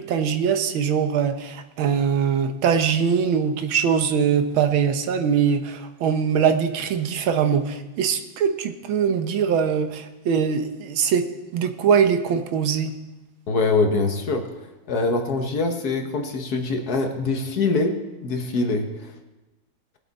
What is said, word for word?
Tangia, c'est genre euh, un tagine ou quelque chose euh, pareil à ça, mais on me l'a décrit différemment. Est-ce que tu peux me dire euh, euh, c'est de quoi il est composé? Ouais, ouais, bien sûr. Euh, la tangia, c'est comme si je dis un, des filets, des filets.